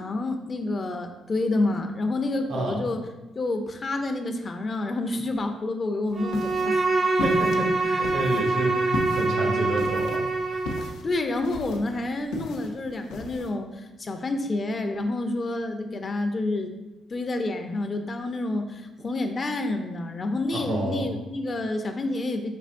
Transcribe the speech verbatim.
墙那个堆的嘛，然后那个狗啊。就就趴在那个墙上，然后就就把胡萝卜给我弄走了。那也是很馋嘴的狗啊。对，然后我们还弄了就是两个那种小番茄，然后说给它就是堆在脸上，就当那种红脸蛋什么的，然后那那哦。那个小番茄也被